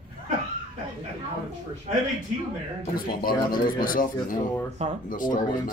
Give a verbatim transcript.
I have eighteen there. I just want to buy one of those myself. Huh? The Star Wars